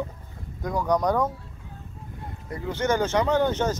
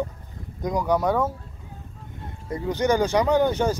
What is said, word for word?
Estoy con Camarón. El crucero lo llamaron y ya desapareció.